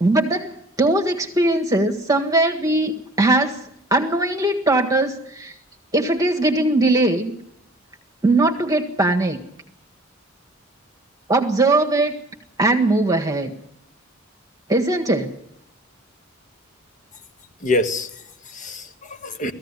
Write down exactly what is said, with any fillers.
But that those experiences somewhere we has unknowingly taught us, if it is getting delayed, not to get panic, observe it and move ahead, isn't it? Yes.